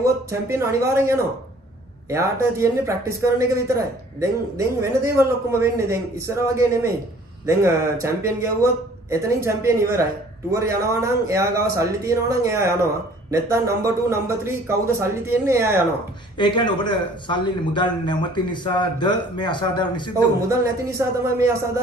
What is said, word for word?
Champion අනිවාර්යෙන් යනවා. එයාට තියෙන්නේ ප්‍රැක්ටිස් කරන එක විතරයි. දැන් දැන් වෙන දේවල් ඔක්කොම වෙන්නේ දැන් ඉස්සර වගේ නෙමෙයි. දැන් චැම්පියන් ගියවුවොත් එතනින් චැම්පියන් ඉවරයි. ටුවර් යනවා නම් එයා ගාව සල්ලි තියෙනවා නම් එයා යනවා. නැත්තම් නම්බර් two නම්බර් three කවුද සල්ලි තියන්නේ එයා යනවා. ඒ කියන්නේ ඔබට සල්ලි මුදල් නැමැති නිසාද මේ අසාධාරණ සිද්ධ වුනේ? ඔව් මුදල් නැති නිසා තමයි මේ අසාධාරණ